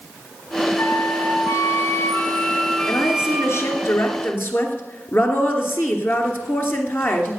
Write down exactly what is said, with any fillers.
And I have seen a ship direct and swift run o'er the sea throughout its course entire to